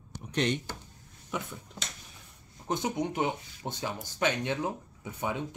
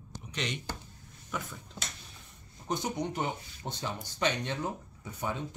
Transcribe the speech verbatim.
Ok? Perfetto. A questo punto possiamo spegnerlo per fare un